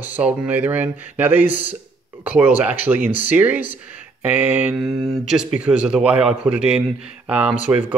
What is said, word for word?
sold on either end. Now these coils are actually in series, and just because of the way I put it in, um, so we've